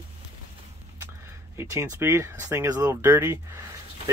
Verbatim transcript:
eighteen speed. This thing is a little dirty.